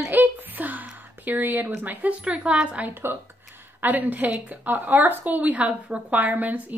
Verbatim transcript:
Eighth period was my history class I took. I didn't take, uh, our school we have requirements